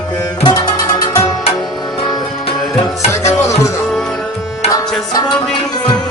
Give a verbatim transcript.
(no speech)